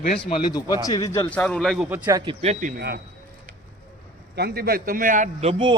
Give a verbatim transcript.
ભેંસમાં લીધું પછી રિઝલ્ટ સારું લાગ્યું પછી આખી પેટી મેં. કાંતિભાઈ તમે આ ડબ્બો